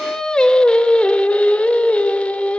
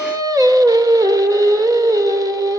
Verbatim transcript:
(no speech)